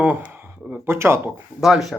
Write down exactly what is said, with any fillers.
початок. Далі.